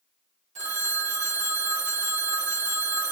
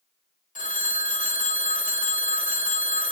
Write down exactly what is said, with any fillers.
(no speech)